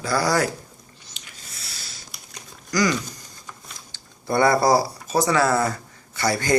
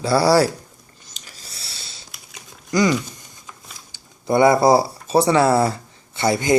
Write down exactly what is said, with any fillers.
ได้อืมตัวแรกก็โฆษณาขายเพลง